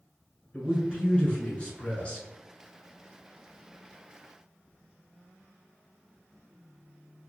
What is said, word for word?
It was beautifully expressed.